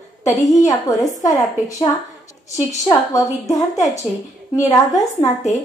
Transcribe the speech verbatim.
तरीही या पुरस्कारापेक्षा शिक्षक व विद्यार्थ्याचे निरागस नाते